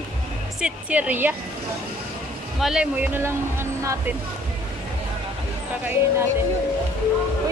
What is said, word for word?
Sitseria. Malay mo, yun na lang ano natin. Kakainin natin.